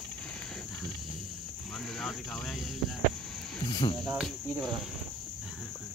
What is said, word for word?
Manda jati kau ya, ya. Kau ini berapa?